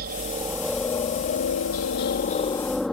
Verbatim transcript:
(no speech)